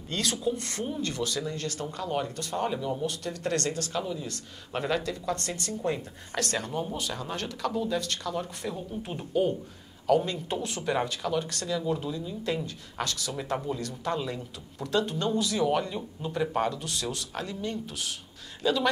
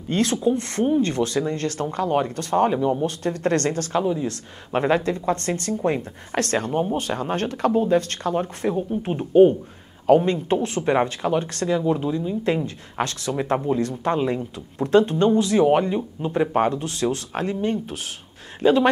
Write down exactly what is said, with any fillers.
E isso confunde você na ingestão calórica. Então você fala, olha, meu almoço teve trezentas calorias. Na verdade teve quatrocentas e cinquenta. Aí você erra no almoço, erra na janta, acabou o déficit calórico, ferrou com tudo. Ou aumentou o superávit calórico que você ganha gordura e não entende. Acha que seu metabolismo está lento. Portanto, não use óleo no preparo dos seus alimentos. Leandro, mas